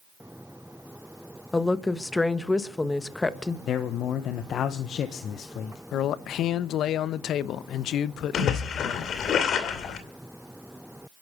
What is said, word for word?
A look of strange wistfulness crept in. There were more than a thousand ships in this fleet. Her hand lay on the table, and Jude put his...